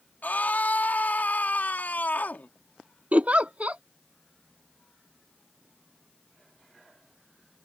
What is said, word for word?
Oh!